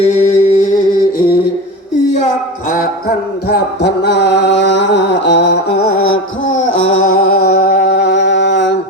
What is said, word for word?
ยักขะคันทัพพนา